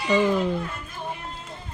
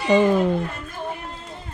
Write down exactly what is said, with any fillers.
Oh.